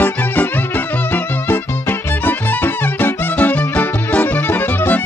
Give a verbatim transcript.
(no speech)